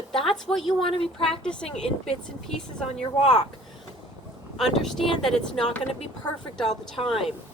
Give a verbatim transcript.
That's what you want to be practicing in bits and pieces on your walk. Understand that it's not going to be perfect all the time.